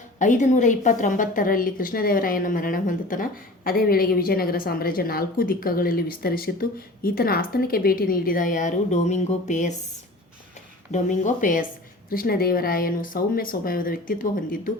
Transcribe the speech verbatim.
ಐದು ನೂರ ಇಪ್ಪತ್ತೊಂಬತ್ತರಲ್ಲಿ ಕೃಷ್ಣದೇವರಾಯನ ಮರಣ ಹೊಂದುತ್ತಾನೆ. ಅದೇ ವೇಳೆಗೆ ವಿಜಯನಗರ ಸಾಮ್ರಾಜ್ಯ ನಾಲ್ಕು ದಿಕ್ಕಗಳಲ್ಲಿ ವಿಸ್ತರಿಸಿತ್ತು. ಈತನ ಆಸ್ಥಾನಕ್ಕೆ ಭೇಟಿ ನೀಡಿದ ಯಾರು? ಡೊಮಿಂಗೋ ಪೇಯಸ್. ಡೊಮಿಂಗೋ ಪೇಯಸ್. ಕೃಷ್ಣದೇವರಾಯನು ಸೌಮ್ಯ ಸ್ವಭಾವದ ವ್ಯಕ್ತಿತ್ವ ಹೊಂದಿದ್ದು